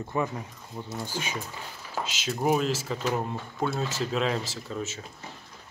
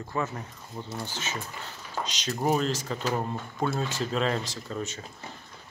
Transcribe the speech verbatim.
Адекватный. Вот у нас еще щегол есть, которого мы в пульную собираемся, короче.